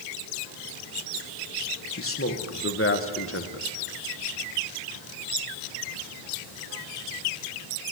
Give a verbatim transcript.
The smoke of the vast contentment.